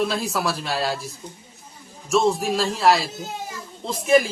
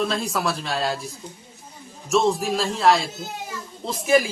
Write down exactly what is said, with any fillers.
तो नहीं समझ में आया जिसको, जो उस दिन नहीं आए थे उसके लिए